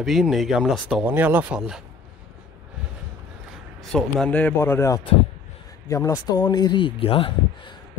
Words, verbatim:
Vi är inne i Gamla stan i alla fall. Så, men det är bara det att Gamla stan i Riga,